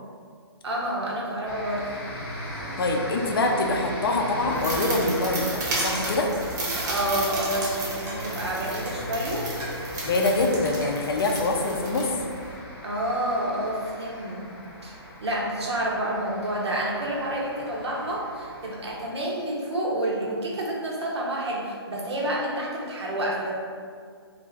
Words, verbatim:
آه، ما هو أنا كهربا برضه. طيب انت بقى بتبقى حطاها طبعا قريبه من البرد، صح كده؟ اه بس تبقى بعيدة شوية. بعيده جدا، يعني خليها في وصل في النص. اه اه فهمت. لا مكنتش أعرف بقى الموضوع ده، أنا كل مرة يا بنتي أطلعها تبقى تمام من فوق، وال- والكيكة ذات نفسها طعمها حلو، بس هي بقى من تحت متحروقة.